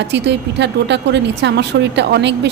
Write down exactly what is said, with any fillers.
চিতই পিঠার ডোটা করে নিচ্ছে। আমার শরীরটা অনেক বেশি